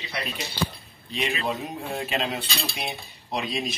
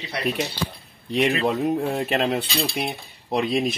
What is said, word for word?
ठीक है। ये रिवॉल्विंग क्या नाम है उसकी होती हैं, और ये नीचे